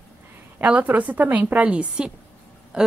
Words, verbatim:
Ela trouxe também pra Alice